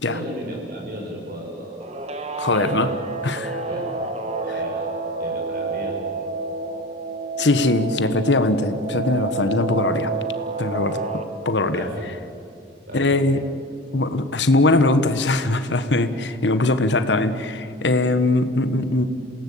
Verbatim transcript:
Ya. Joder, ¿no? Sí, sí, sí, efectivamente. O sea, tienes razón, yo tampoco lo haría. Estoy de acuerdo, tampoco lo haría. Eh, bueno, es muy buena pregunta esa, la verdad, y me puso a pensar también. Eh, mm, mm, mm.